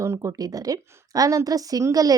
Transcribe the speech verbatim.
Stone ಕೊಟ್ಟಿದ್ದಾರೆ. ಆನಂತರ single